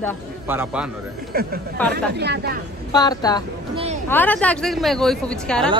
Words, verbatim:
Παραπάνω ρε. Πάρτα. Πάρτα. Άρα εντάξει δεν είμαι εγώ η φοβητσιάρα.